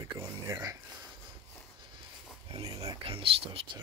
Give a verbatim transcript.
Go in there. Any of that kind of stuff today.